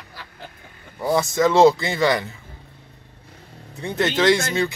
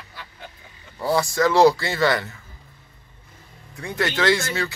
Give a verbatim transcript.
Nossa, é louco, hein, velho? trinta e três mil